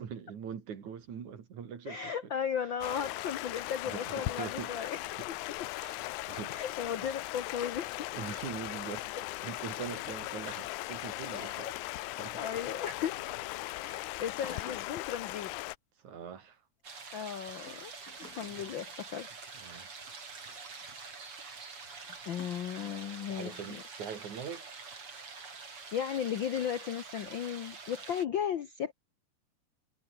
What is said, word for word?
المنتج واسمه بس ما أقولكش أكتر كده. أيوه أنا هادخل في الإنتاج والإخراج بعد شوية ومدير التصوير. بالضبط. أنت إنسان بتعمل كل حاجة، أنت كده أصلًا. أيوه. إنسان مضبوط رمزية. صح. آه، الحمد لله افتكرت. آه. آآ في حاجة في دم في حاجة في دماغك؟ يعني اللي جه دلوقتي مثلًا إيه، يا بتاع الجاز يا